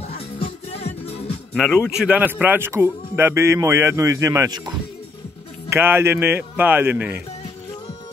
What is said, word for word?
Naruči danas pračku da bi imao jednu iz Njemačku. Kaljene, paljene.